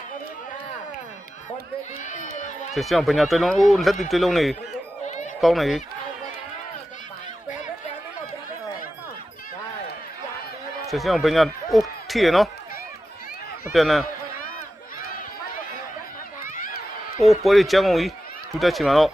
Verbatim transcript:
Session punya tolong oh ndak tolong ni. Kau ni. Session punya oh thiệt nó. Cái này. Oh, body channel ấy. Chúng ta chỉ mà nó.